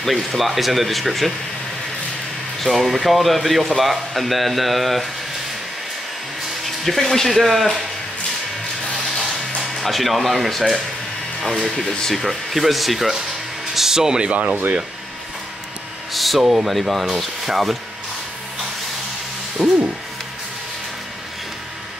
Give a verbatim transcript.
Link for that is in the description. So we'll record a video for that, and then uh, do you think we should uh, actually no, I'm not even going to say it. I'm going to keep it as a secret. Keep it as a secret. So many vinyls here. So many vinyls. Carbon. Ooh.